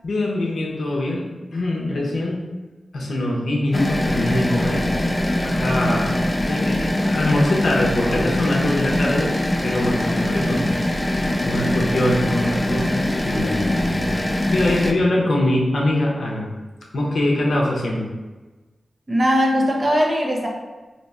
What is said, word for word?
Bien, bien, bien, todo bien. Recién, hace unos diez minutos que venimos acá. Eh, almorcé tarde, porque acá son las dos de la tarde, pero bueno, estoy con unas cuestiones, con unas cosas. Y mira, ahí te voy a hablar con mi amiga Ana. ¿Vos qué, qué andabas haciendo? Nada, justo acabo de regresar.